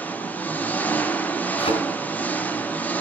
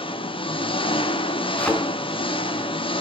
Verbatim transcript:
(no speech)